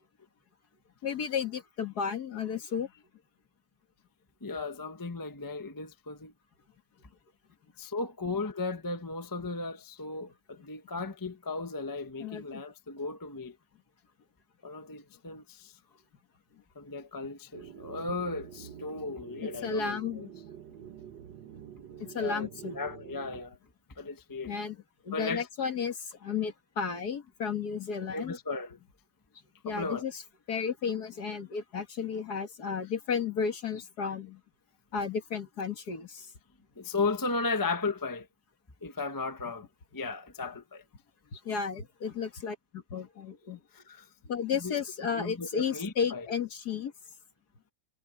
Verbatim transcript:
Maybe they dip the bun on the soup. Yeah, something like that. It is possi- so cold that that most of them are so they can't keep cows alive, making Okay. lambs the go-to meat. One of the instances from their culture. Oh, it's too weird. It's I a don't know. lamb. It's a Yeah, lamb it's soup. lamb. Yeah, yeah. But it's weird. And But the next next one is a meat pie from New Zealand. famous one, Yeah, popular this one. is very famous and it actually has uh, different versions from uh, different countries. It's also known as apple pie, if I'm not wrong. Yeah, it's apple pie. Yeah, it, it looks like apple pie too. So this This is is uh, known it's as a a meat steak pie. and cheese.